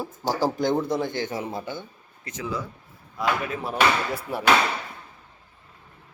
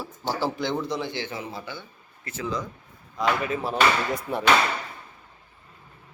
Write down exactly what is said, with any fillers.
మొత్తం ప్లైవుడ్తోనే చేసాం అనమాట కిచెన్లో. ఆల్రెడీ మనం చేస్తున్నారు.